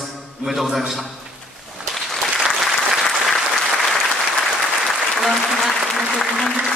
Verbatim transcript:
おめでとうございました。